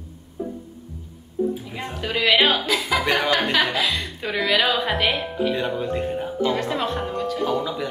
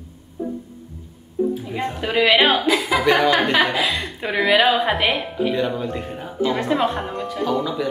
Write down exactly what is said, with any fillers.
Venga, tu primero. Piedra, papel, tijera. Tu primero, mójate. Piedra, papel, tijera. Yo me estoy mojando mucho. ¿eh? A uno, piedra.